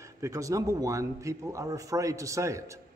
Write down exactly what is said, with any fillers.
Because number one, people are afraid to say it.